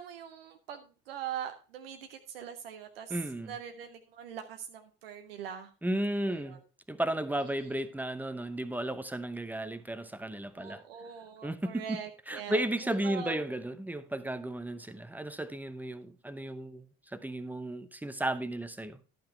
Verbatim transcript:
mo yung pagka dumidikit sila sa'yo tas Mm. naririnig mo ang lakas ng purr nila, Hmm, gano'n. yung parang Mm. nagva-vibrate na ano 'no, hindi mo alam kung saan nanggagaling pero sa kanila pala. Oo, correct, May 'yan. ibig Yung sabihin ba mga yung gano'n, yung pagka gumanon sila? Ano sa tingin mo yung ano yung sa tingin mong sinasabi nila sa'yo?